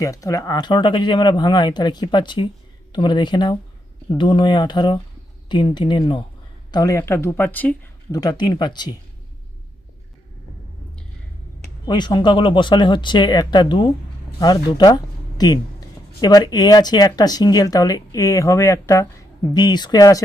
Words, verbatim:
Square. তাহলে আঠারোটাকে যদি আমরা ভাঙাই তাহলে কী পাচ্ছি তোমরা দেখে নাও, দু নয় আঠারো, তিন তিনে ন, তাহলে একটা দু পাচ্ছি, দুটা তিন পাচ্ছি। ওই সংখ্যাগুলো বসালে হচ্ছে একটা দু আর দুটা তিন। এবার এ আছে একটা সিঙ্গেল, তাহলে এ হবে একটা, বি স্কোয়ার আছে